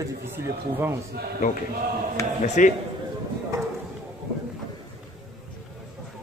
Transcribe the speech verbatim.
Difficile, éprouvant aussi. Ok. Merci.